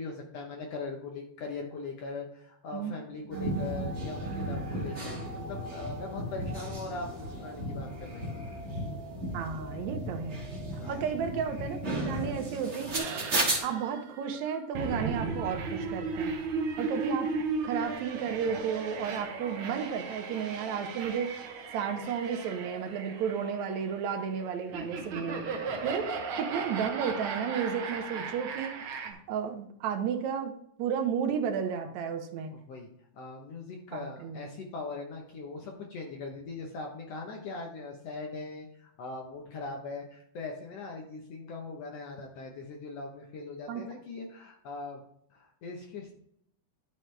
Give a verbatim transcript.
हो सकता है, मैंने करियर को ले करियर को लेकर, फैमिली को लेकर या उनके काम को लेकर, मतलब मैं बहुत परेशान हूँ और आप सुनाने की बात कर रहे हैं। हाँ ये तो है। और कई बार क्या होता है ना, कुछ गाने ऐसे होते हैं कि आप बहुत खुश हैं तो वो गाने आपको और खुश करते हैं, और कभी आप ख़राब फील कर रहे होते हो और आपको मन करता है कि नहीं यार आज तो मुझे सैड सॉन्ग भी सुनने हैं, मतलब बिल्कुल रोने वाले, रुला देने वाले गाने सुनने हैं। मतलब कितना दम होता है ना म्यूज़िक में, सोचो कि आदमी का पूरा मूड ही बदल जाता है उसमें। वही म्यूजिक का ऐसी पावर है ना कि वो सब कुछ चेंज कर देती है। जैसे आपने कहा ना कि आज सैड है, मूड खराब है, तो ऐसे में ना अरिजीत सिंह का वो गाना याद आता है, जैसे जो लव में फेल हो जाते कौन हैं ना सा? कि आ, इश्क